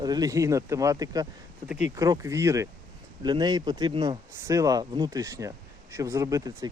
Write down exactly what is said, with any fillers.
релігійна тематика, це такий крок віри. Для неї потрібна сила внутрішня, щоб зробити цей